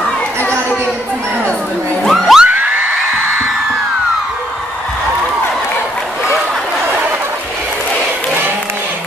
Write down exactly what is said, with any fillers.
I gotta give it to my husband right now.